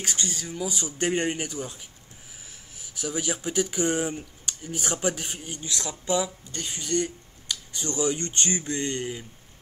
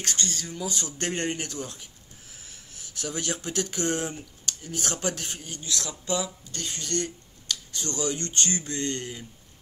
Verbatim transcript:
exclusivement sur Devil Alley Network. Ça veut dire peut-être que il ne sera pas il ne sera pas diffusé sur euh, YouTube et